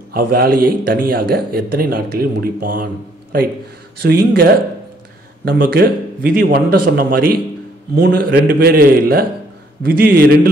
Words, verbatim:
அவ்வேலையை தனியாக எத்தனை நாட்களில் முடிப்பான். ரைட். ஸோ இங்கே நமக்கு விதி ஒன்றை சொன்ன மாதிரி மூணு ரெண்டு பேர் இல்லை, விதி ரெண்டு